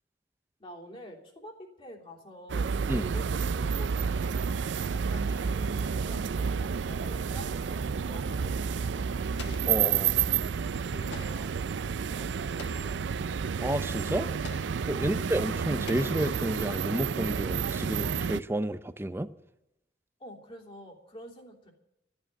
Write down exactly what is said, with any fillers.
나 오늘 초밥 뷔페에 가서 음. 메뉴를 보고 있었는데 거기서 닭볶음탕이랑 비빔면이 나왔거든. 어. 어. 그게 되게 맛있더라고. 아, 진짜? 어, 옛날에 엄청 제일 싫어했던 게, 아니, 못 먹던 게 지금 되게 좋아하는 걸로 바뀐 거야? 어, 그래서 그런 생각 들.